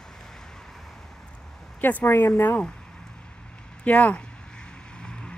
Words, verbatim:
Guess where I am now? Yeah.